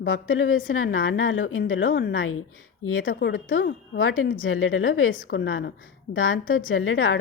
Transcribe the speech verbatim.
భక్తులు వేసిన నాణాలు ఇందులో ఉన్నాయి. ఈత కొడుతూ వాటిని జల్లెడలో వేసుకున్నాను. దాంతో జల్లెడ